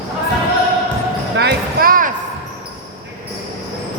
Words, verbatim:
Nice pass!